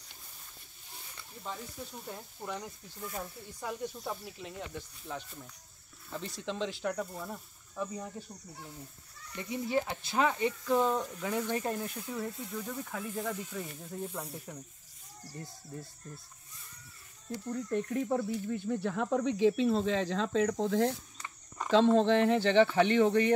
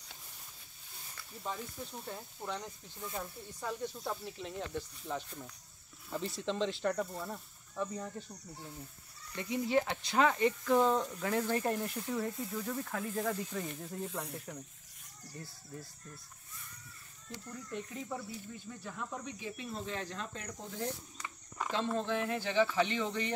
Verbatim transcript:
ये बारिश के सूट है पुराने पिछले साल के, इस साल के सूट अब निकलेंगे अगस्त लास्ट में, अभी सितंबर स्टार्टअप हुआ ना, अब यहाँ के सूट निकलेंगे। लेकिन ये अच्छा एक गणेश भाई का इनिशिएटिव है कि जो जो भी खाली जगह दिख रही है, जैसे ये प्लांटेशन है, दिस दिस दिस ये पूरी टेकड़ी पर बीच बीच में जहाँ पर भी गैपिंग हो गया है, जहाँ पेड़ पौधे कम हो गए हैं, जगह खाली हो गई है,